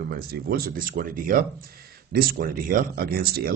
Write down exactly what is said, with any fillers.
minus three volts. So this quantity here, this quantity here against L